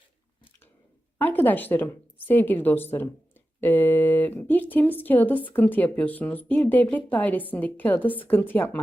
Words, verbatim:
Arkadaşlarım, sevgili dostlarım, bir temiz kağıda sıkıntı yapıyorsunuz. Bir devlet dairesindeki kağıda sıkıntı yapmak